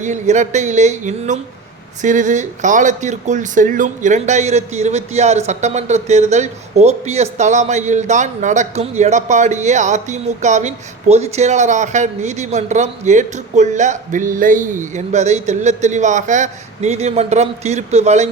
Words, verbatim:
இரட்டையிலே இன்னும் சிறிது காலத்திற்குள் செல்லும் இரண்டாயிரத்தி இருபத்தி ஆறு சட்டமன்ற தேர்தல் ஓபிஎஸ் தலைமையில்தான் நடக்கும். எடப்பாடியே அதிமுகவின் பொதுச் செயலாளராக நீதிமன்றம் ஏற்றுக்கொள்ளவில்லை என்பதை தெள்ளத் தெளிவாக நீதிமன்றம் தீர்ப்பு வழங்கி